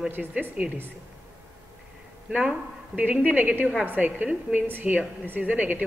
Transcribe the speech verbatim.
much is this E D C. Now during the negative half cycle means here this is the negative